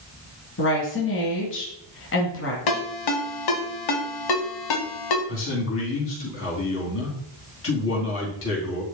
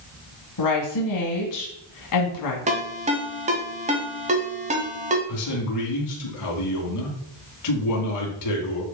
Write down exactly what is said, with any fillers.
Rice in age and thread. I send greetings to Aliona, to One-Eyed Tegor,